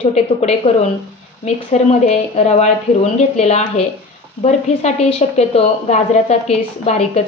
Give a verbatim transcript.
छोटे तुकडे करून मिक्सरमध्ये रवाळ फिरवून घेतलेला आहे। बर्फीसाठी शक्यतो गाजराचा किस बारीकच